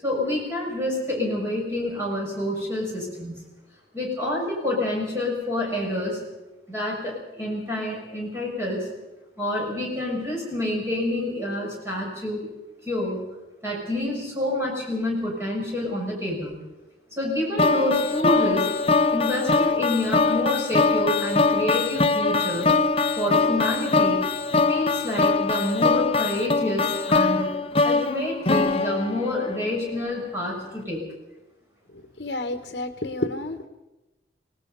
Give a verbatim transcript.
So we can risk innovating our social systems with all the potential for errors that enti- entitles, or we can risk maintaining a statue quo that leaves so much human potential on the table. So given those two risks, investing in a more secure and creative future for humanity feels like the more courageous and ultimately the more rational path to take. Yeah, exactly, you know.